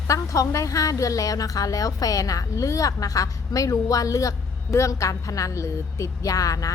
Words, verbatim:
ตั้งท้องได้ห้าเดือนแล้วนะคะแล้วแฟนอะเลือกนะคะไม่รู้ว่าเลือกเรื่องการพนันหรือติดยานะ